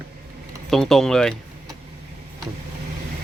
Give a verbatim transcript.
ตรงๆเลย